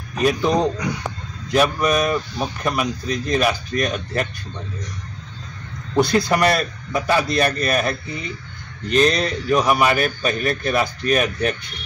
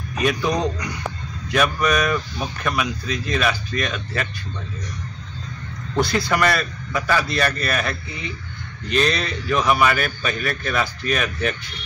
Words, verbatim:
ये तो जब मुख्यमंत्री जी राष्ट्रीय अध्यक्ष बने उसी समय बता दिया गया है कि ये जो हमारे पहले के राष्ट्रीय अध्यक्ष